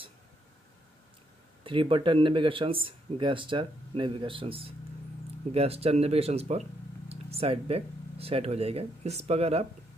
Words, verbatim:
Three button navigations, gesture navigations. gesture navigations पर side back set हो जाएगा। इस प्रकार आप